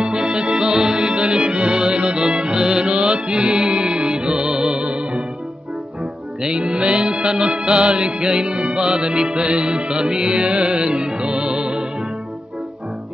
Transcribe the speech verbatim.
Pues estoy del suelo donde he nacido. Qué inmensa nostalgia invade mi pensamiento.